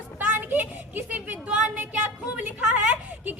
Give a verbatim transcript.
हिंदुस्तान की किसी विद्वान ने क्या खूब लिखा है कि